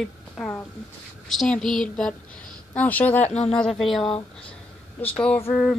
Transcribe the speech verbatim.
um, Stampede, but I'll show that in another video. I'll just go over